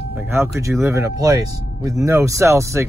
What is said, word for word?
Like, how could you live in a place with no cell signal?